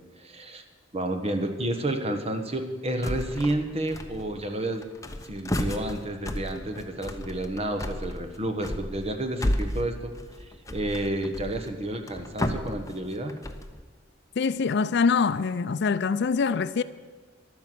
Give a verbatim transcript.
Vamos viendo. ¿Y esto del cansancio es reciente o ya lo habías sentido antes, desde antes de empezar a sentir las náuseas, el reflujo, desde antes de sentir todo esto, eh, ya habías sentido el cansancio con anterioridad? Sí, sí, o sea, no, eh, o sea, el cansancio es reciente.